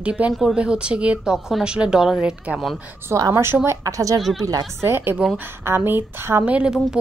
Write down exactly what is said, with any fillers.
Depend করবে হচ্ছে গিয়ে তখন আসলে ডলার রেট কেমন। সো আমার সময় আট হাজার রুপি লাগছে এবং আমি থামেল এবং